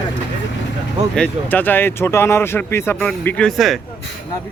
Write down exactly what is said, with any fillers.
এই চাচা এই ছোট আনারসের পিস আপনার বিক্রি হয়েছে?